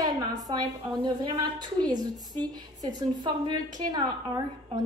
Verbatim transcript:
Tellement simple, on a vraiment tous les outils. C'est une formule clé en un. On